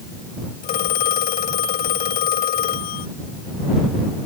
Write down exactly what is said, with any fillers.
(no speech)